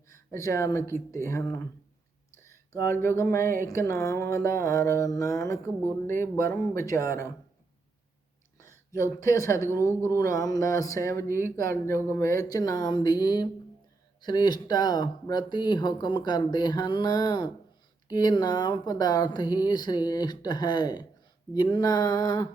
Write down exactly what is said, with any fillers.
ਉਚਾਰਨ ਕੀਤੇ ਹਨ। ਕਲਯੁਗ ਮੈਂ ਇੱਕ ਨਾਮ ਆਧਾਰ, ਨਾਨਕ ਬੋਲੇ ਬਰਮ ਵਿਚਾਰ। ਚੌਥੇ ਸਤਿਗੁਰੂ ਗੁਰੂ ਰਾਮਦਾਸ ਸਾਹਿਬ ਜੀ ਕਲਯੁਗ ਵਿੱਚ ਨਾਮ ਦੀ ਸ੍ਰੇਸ਼ਟਤਾ ਪ੍ਰਤੀ ਹੁਕਮ ਕਰਦੇ ਹਨ ਕਿ ਨਾਮ ਪਦਾਰਥ ਹੀ ਸ੍ਰੇਸ਼ਟ ਹੈ। ਜਿਨ੍ਹਾਂ